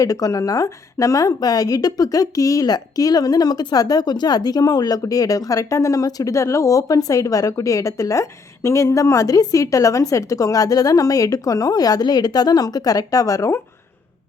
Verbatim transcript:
எடுக்கணும்னா நம்ம இடுப்புக்கு கீழே கீழே வந்து நமக்கு சதை கொஞ்சம் அதிகமாக உள்ளக்கூடிய இடம் கரெக்டாக அந்த நம்ம சுடிதாரில் ஓப்பன் சைடு வரக்கூடிய இடத்துல நீங்கள் இந்த மாதிரி சீட் அலவன்ஸ் எடுத்துக்கோங்க. அதில் தான் நம்ம எடுக்கணும். அதில் எடுத்தால் தான் நமக்கு கரெக்டாக வரும்.